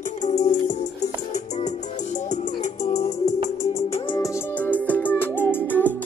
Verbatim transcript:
(no speech)